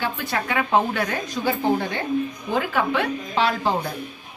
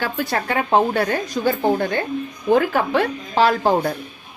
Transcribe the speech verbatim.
Cup சர்க்கரை powder, sugar powder, ஒரு cup பால் powder.